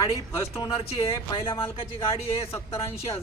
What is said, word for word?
गाडी फर्स्ट ओनरची आहे, पहिल्या मालकाची गाडी आहे. सत्तर ऐंशी हजार